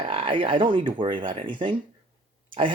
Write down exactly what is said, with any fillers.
I, I don't need to worry about anything. I